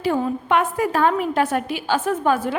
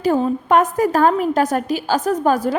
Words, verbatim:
ठेवून पाच ते दहा मिनिटासाठी असंच बाजूला